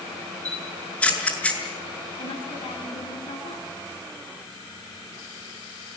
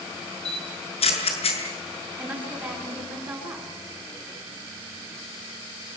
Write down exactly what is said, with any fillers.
Emang kita yang nunjukin tau Kak?